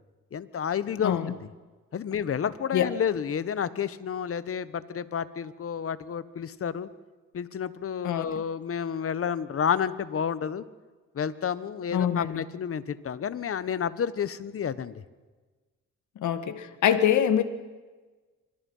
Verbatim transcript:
ఎంత ఆయిలీగా అవును. ఉంటుంది. అది మేము వెళ్ళక కూడా ఏం యాహ్! లేదు. ఏదైనా అకేషనో లేతే బర్త్‌డే పార్టీలకో వాటికో పిలుస్తారు. పిలిచినప్పుడు ఓకే. మేము వెళ్ళం రానంటే బావుండదు. వెళ్తాము. ఏదో మాకు అవునండి. నచ్చినవి మేము తింటాం. కానీ మే నేను అబ్జర్వ్ చేసింది అదండి. ఓకే. అయితే మీ